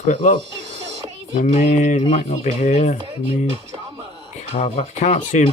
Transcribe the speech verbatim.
quick look. I mean, he might not be here. I mean, I can't see him